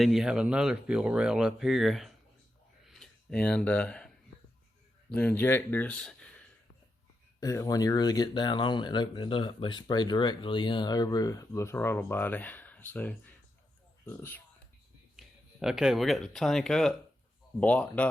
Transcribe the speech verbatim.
Then you have another fuel rail up here, and uh, the injectors, uh, when you really get down on it and open it up, they spray directly in over the throttle body. So, okay, we got the tank up, blocked off.